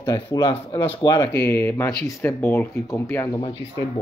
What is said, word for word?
fu la, la squadra che Manchester Ball, che compiando Manchester Ball